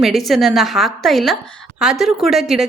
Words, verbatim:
ಮೆಡಿಸಿನನ್ನು ಹಾಕ್ತಾ ಇಲ್ಲ, ಆದರೂ ಕೂಡ ಗಿಡ